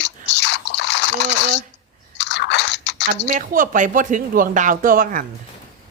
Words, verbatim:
เออเอออันแม่ขั้วไปพอถึงดวงดาวตัวว่าหัน